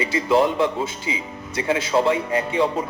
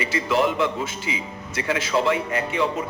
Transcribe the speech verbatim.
একটি দল বা গোষ্ঠী যেখানে সবাই একে অপরকে